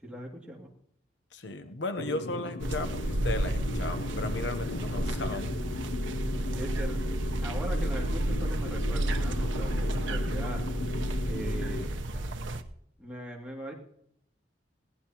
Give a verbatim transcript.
¿Sí las escuchaba? Sí, bueno, yo solo las escuchaba porque ustedes las escuchaban, pero a mí realmente no me gustaban. Es que ahora que las escucho solo me recuerdo una cosa, en realidad eh, me, me,